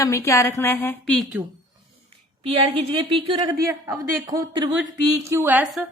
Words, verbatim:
हमें क्या रखना है, पी क्यू। पी आर की जगह पी क्यू रख दिया। अब देखो त्रिभुज पी क्यू एस